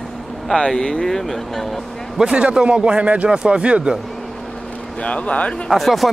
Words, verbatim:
Aí, meu irmão. Você já tomou algum remédio na sua vida? Já, vários remédios. A sua família